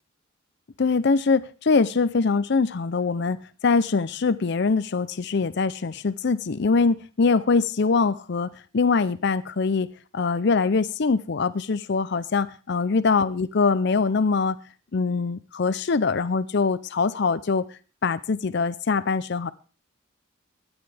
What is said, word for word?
对，但是这也是非常正常的。我们在审视别人的时候，其实也在审视自己，因为你也会希望和另外一半可以呃越来越幸福，而不是说好像呃遇到一个没有那么嗯合适的，然后就草草就把自己的下半生好